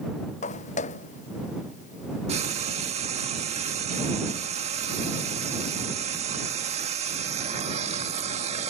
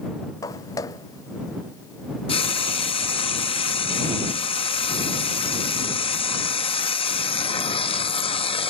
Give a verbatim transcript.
(no speech)